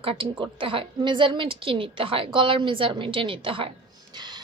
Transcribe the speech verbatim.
Cutting করতে হয়, measurement কি নিতে হয়, গলার মেজারমেন্টে নিতে হয়।